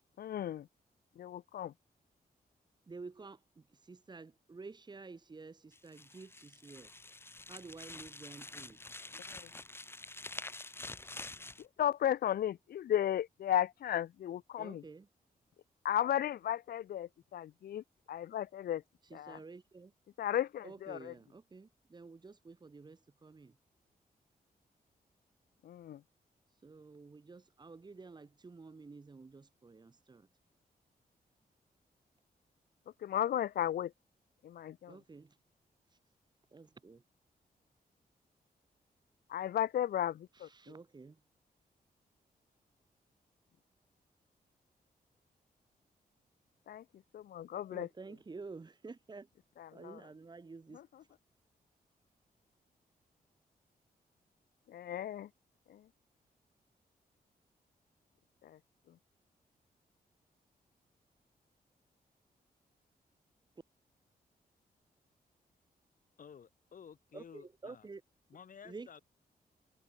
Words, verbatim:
Mm. They will come. They will come. Sister Rachel is here. Sister Gift is here. How do I move them in? Don't press on it. If they they are chance, they will come okay. in. I already invited the Sister Gift. I invited the Sister, Sister Rachel. Sister Rachel is okay, there already. Yeah. Okay. Then we'll just wait for the rest to come in. Mm. So we just, I'll give them like two more minutes and we'll just pray and start. Okay, my husband is awake in my job. Okay. That's good. I invited Brother Victor. Okay. Thank you so much. God bless oh, thank you. you. I never use this. Yeah. Yeah. That's true. Oh, okay. Okay. okay. Uh, Mommy Esther.